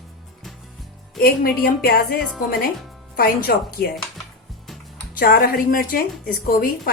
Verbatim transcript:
एक मीडियम प्याज है, इसको मैंने फाइन चॉप किया है। चार हरी मिर्चें, इसको भी